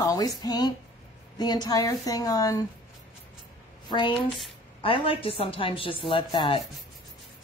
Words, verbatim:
always paint the entire thing on frames. I like to sometimes just let that